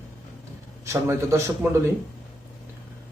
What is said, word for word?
সম্মানিত দর্শক মণ্ডলী,